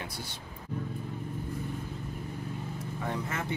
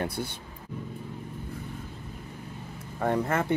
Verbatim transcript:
I am happy